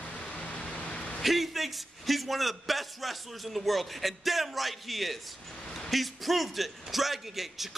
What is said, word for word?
He thinks he's one of the best wrestlers in the world, and damn right he is. He's proved it. Dragon Gate, Chicago.